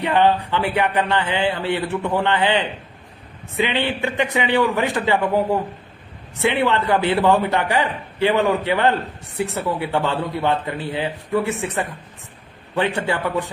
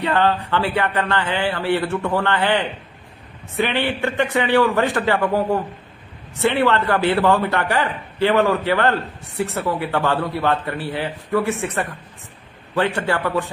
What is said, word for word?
क्या हमें क्या करना है, हमें एकजुट होना है। श्रेणी, तृतीयक श्रेणी और वरिष्ठ अध्यापकों को श्रेणीवाद का भेदभाव मिटाकर केवल और केवल शिक्षकों के तबादलों की बात करनी है, क्योंकि शिक्षक, वरिष्ठ अध्यापक और